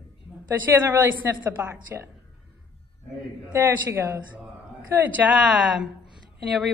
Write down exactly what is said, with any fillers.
But she hasn't really sniffed the box yet. There you go. There she goes. Good job. And you'll be